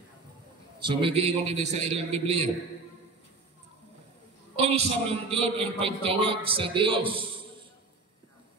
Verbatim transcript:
So may giingon din sa ilang Biblia. Unsa man gud ang pagtawag sa Dios